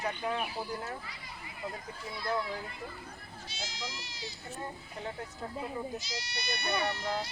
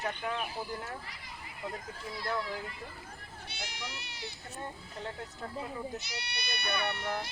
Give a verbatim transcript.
চারটা অধিনায়ক তাদেরকে টিম দেওয়া হয়ে গেছে। এখন এখানে খেলাটা স্টার্ট করার উদ্দেশ্য হচ্ছে যে যারা আমরা